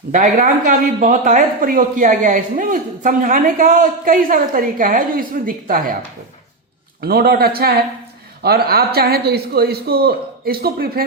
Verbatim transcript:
Diagram का भी बहुत आयत प्रयोग किया गया है इसमें, समझाने का कई सारा तरीका है जो इसमें दिखता है आपको। नो डाउट अच्छा है, और आप चाहें तो इसको इसको इसको प्रिफरेंस